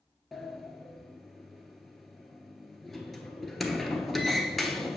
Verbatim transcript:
(no speech)